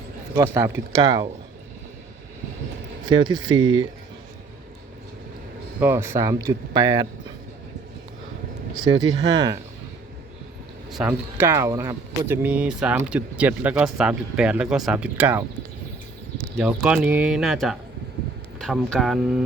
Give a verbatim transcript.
แล้วก็ สามจุดเก้า เซลล์ที่สี่ก็ สามจุดแปด เซลล์ที่ห้า สามจุดเก้า นะครับก็จะมี สามจุดเจ็ด แล้วก็ สามจุดแปด แล้วก็ สามจุดเก้า เดี๋ยวก้อนนี้น่าจะทำการ